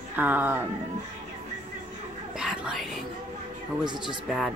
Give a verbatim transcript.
Um, bad lighting. Or was it just bad